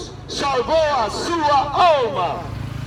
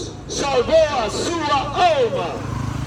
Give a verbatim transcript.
salvou a sua alma.